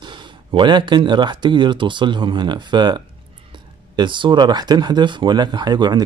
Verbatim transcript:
ولكن راح تقدر توصلهم هنا، فالصورة راح تنحذف ولكن حيقعد عندك